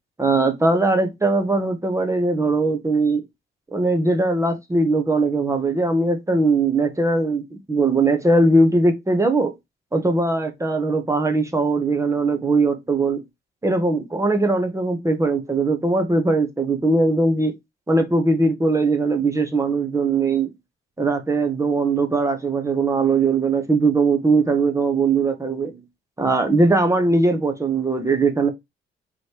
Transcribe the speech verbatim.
আ তাহলে আরেকটা ব্যাপার হতে পারে যে ধরো তুমি মানে যেটা লাস্টলি লোকে অনেকে ভাবে যে আমি একটা ন্যাচারাল কি বলবো ন্যাচারাল বিউটি দেখতে যাব, অথবা একটা ধরো পাহাড়ি শহর যেখানে অনেক হই হট্টগোল, এরকম অনেকের অনেক রকম প্রেফারেন্স থাকে। তো তোমার প্রেফারেন্সটা কি? তুমি একদম কি মানে প্রকৃতির কোলে যেখানে বিশেষ মানুষজন নেই, রাতে একদম অন্ধকার, আশেপাশে কোনো আলো জ্বলবে না, শুধু তোমার তুমি থাকবে, তোমার বন্ধুরা থাকবে, আর যেটা আমার নিজের পছন্দ যে যেখানে